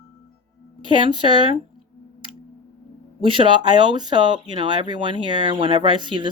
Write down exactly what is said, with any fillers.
Cancer, we should all, I always tell, you know, everyone here, whenever I see this